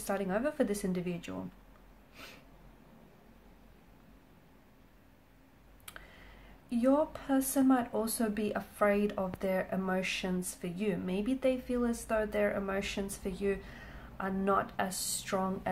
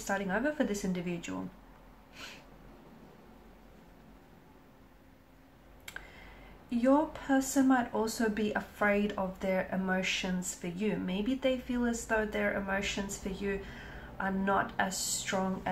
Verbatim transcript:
starting over for this individual. Your person might also be afraid of their emotions for you. Maybe they feel as though their emotions for you are not as strong